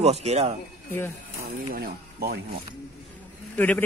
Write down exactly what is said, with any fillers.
Bos kira. Iya. Ah, ini mana? Bawah nih, bawah. Udah